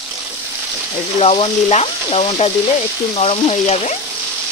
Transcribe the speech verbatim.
একটু লবণ দিলাম, লবণটা দিলে একটু নরম হয়ে যাবে।